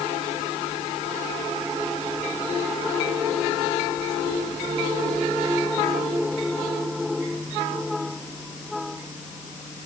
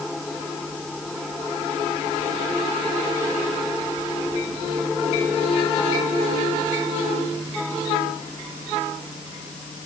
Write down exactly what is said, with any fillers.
(no speech)